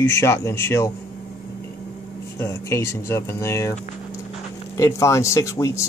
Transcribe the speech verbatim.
shotgun shell uh, casings up in there. Did find six wheat